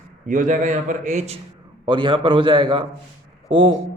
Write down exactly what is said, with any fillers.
ये हो जाएगा यहाँ पर H और यहाँ पर हो जाएगा O